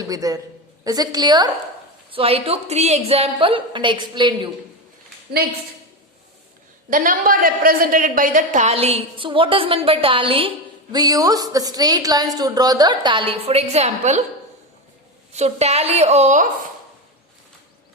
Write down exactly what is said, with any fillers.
be there. Is it clear? So I took three examples and I explained you. Next, the number represented by the tally. So what is meant by tally? We use the straight lines to draw the tally. For example, so tally of